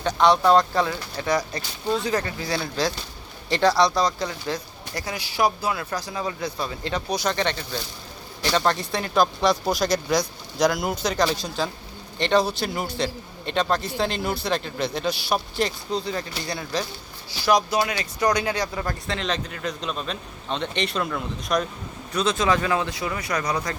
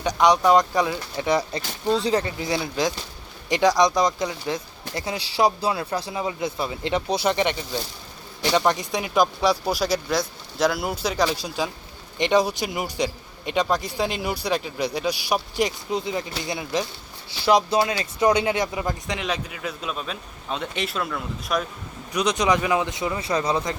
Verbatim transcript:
এটা আলতাওয়াক্কালের, এটা এক্সক্লুসিভ একটা ডিজাইনের ড্রেস। এটা আলতাওয়াক্কালের ড্রেস। এখানে সব ধরনের ফ্যাশনেবল ড্রেস পাবেন। এটা পোশাকের একটা ড্রেস, এটা পাকিস্তানি টপ ক্লাস পোশাকের ড্রেস। যারা নুটসের কালেকশন চান, এটা হচ্ছে নুটসের, এটা পাকিস্তানি নুটসের একটা ড্রেস। এটা সবচেয়ে এক্সক্লুসিভ একটা ডিজাইনের ড্রেস। সব ধরনের এক্সট্রাঅর্ডিনারি আপনারা পাকিস্তানি লাক্সারি ড্রেসগুলো পাবেন আমাদের এই শোরুমটার মধ্যে। তো সবাই দ্রুত চলে আসবেন আমাদের শোরুমে। সবাই ভালো থাকবেন।